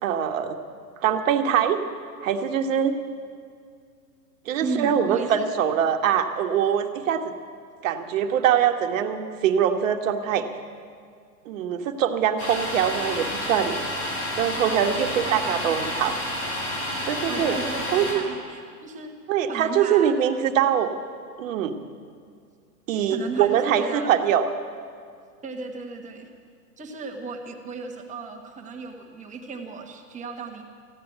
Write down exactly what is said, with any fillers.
呃当备胎，还是就是就是虽然我们分手了啊，我我一下子感觉不到要怎样形容这个状态。嗯，是中央空调吗？也不算，中央空调就是对大家都很好。对对对，对他就是明明知道，嗯，以我们还是朋友。对对对对对，就是我有我有时呃，可能有有一天我需要到你，